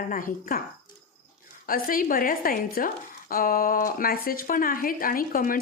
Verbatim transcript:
नाही का, असंही बऱ्याच ताईंचं मेसेज पण आहेत आणि कमेंट्स